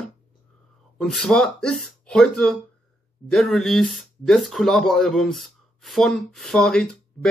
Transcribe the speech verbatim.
Und zwar ist heute der Release des Collabo-Albums von Farid